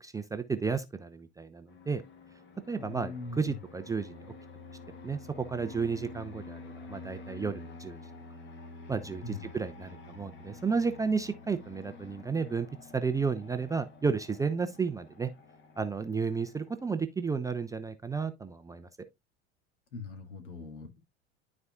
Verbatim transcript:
新されて出やすくなるみたいなので、例えば、まうーあ、くじとん。かじゅうじに起きたとしてもね、そこからじゅうにじかんごであれば、ま、だいたい夜のじゅうじとか、ま、じゅういちじうん。ぐらいになると思うので、その時間にしっかりとメラトニンがね、分泌されるようになれば、夜自然な睡魔でね、あの、入眠することもできるようになるんじゃないかなとも思います。なるほど。